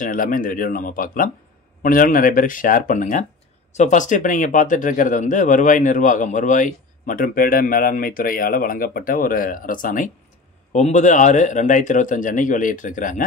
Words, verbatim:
எல்லாமே இந்த வீடியோவில் நம்ம பார்க்கலாம். முடிஞ்சவங்க நிறைய பேருக்கு ஷேர் பண்ணுங்கள். ஸோ ஃபஸ்ட்டு இப்போ நீங்கள் பார்த்துட்டு இருக்கிறது வந்து வருவாய் நிர்வாகம் வருவாய் மற்றும் பேரிடர் மேலாண்மை துறையால் வழங்கப்பட்ட ஒரு அரசாணை ஒன்பது ஆறு ரெண்டாயிரத்தி இருபத்தஞ்சு அன்னைக்கு வெளியிட்டிருக்கிறாங்க.